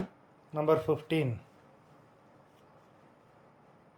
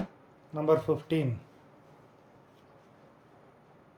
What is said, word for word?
Number fifteen.